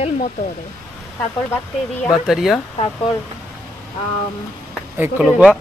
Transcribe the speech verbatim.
el motor, তারপর ব্যাটারিয়া ব্যাটারিয়া তারপর um esto lo